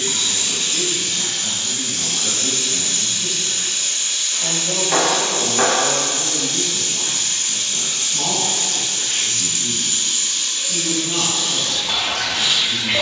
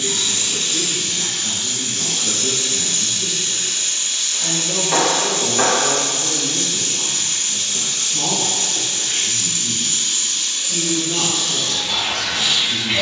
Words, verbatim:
So this is not something, you know, a disconnect is useless. And though the soul was really neutral one, just a small one, actually, in theory, he would not kill him, uh, even